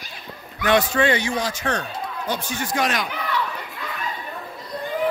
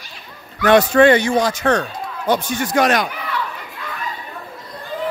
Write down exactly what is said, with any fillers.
Now, Estrella, you watch her. Oh, she just got out.